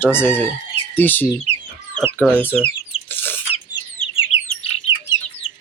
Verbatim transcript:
আছে এই যে তিসি আটকা আছে।